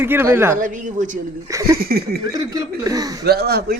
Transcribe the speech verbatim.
கீழே போயிடலாம் வீங்கி போச்சு எனக்கு எத்தனை கீழே போயிடலாம்